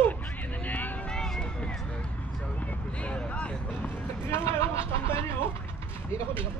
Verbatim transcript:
Di na ko, di na ko.